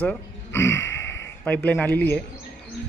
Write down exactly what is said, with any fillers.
pipeline आलेली आहे